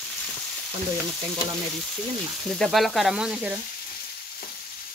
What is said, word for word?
cuando yo no tengo la medicina. ¿De tapar los caramones, quiero?